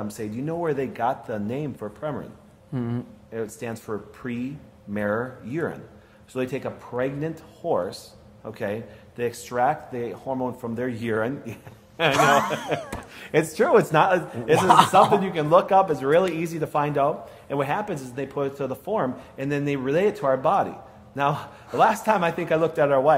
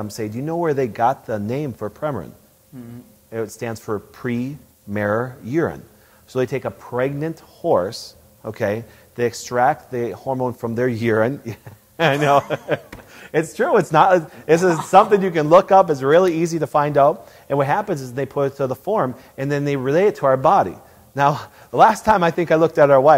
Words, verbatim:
say, do you know where they got the name for Premarin? Mm-hmm. It stands for pre-mare urine. So they take a pregnant horse, okay, they extract the hormone from their urine. I know. It's true. It's not. It's wow. something you can look up. It's really easy to find out. And what happens is they put it to the form, and then they relay it to our body. Now, the last time I think I looked at our wife,